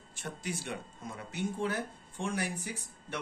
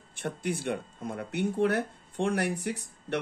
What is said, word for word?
छत्तीसगढ़ हमारा pin code है four nine six